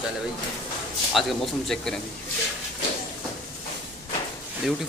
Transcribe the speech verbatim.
चले भाई आज का मौसम चेक करें भाई।